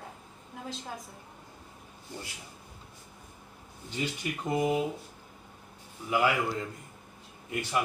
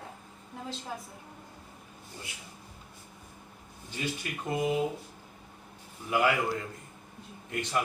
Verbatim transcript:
नमस्कार सर। नमस्कार। जीएसटी को लगाए हुए अभी एक साल